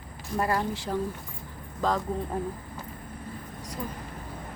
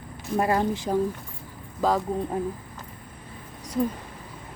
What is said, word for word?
marami siyang bagong ano. So,